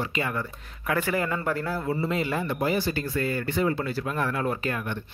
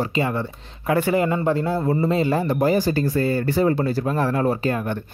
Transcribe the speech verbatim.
ஒர்க்கே ஆகாது. கடைசியில் என்னென்னு பார்த்தீங்கன்னா ஒன்றுமே இல்லை, இந்த பயோ செட்டிங்ஸ் டிசேபிள் பண்ணி வச்சுருப்பாங்க, அதனால் ஒர்க்கே ஆகாது.